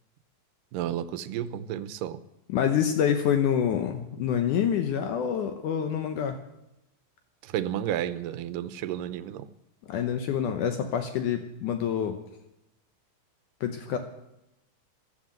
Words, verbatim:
Não, ela conseguiu concluir a missão. Mas isso daí foi no, no anime já ou, ou no mangá? Foi no mangá ainda, ainda não chegou no anime, não. Ainda não chegou, não. Essa parte que ele mandou petrificar.